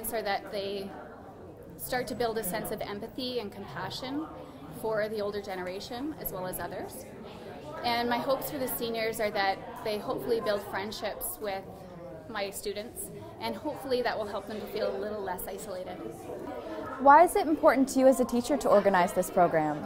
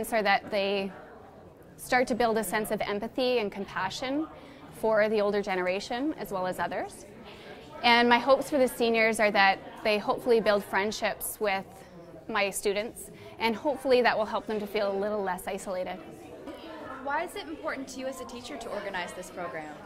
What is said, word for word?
are that they start to build a sense of empathy and compassion for the older generation as well as others. And my hopes for the seniors are that they hopefully build friendships with my students, and hopefully that will help them to feel a little less isolated. Why is it important to you as a teacher to organize this program?